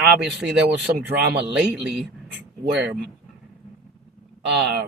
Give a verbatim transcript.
obviously there was some drama lately where uh,